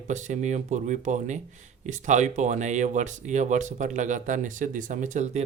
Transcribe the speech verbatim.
पश्चिमी एवं पूर्वी पवनें स्थायी पवन है। यह वर्ष यह वर्ष भर लगातार निश्चित दिशा में चलती